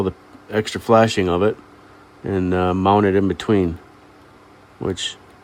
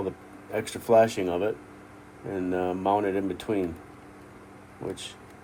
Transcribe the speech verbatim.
the extra flashing of it and uh, mount it in between, which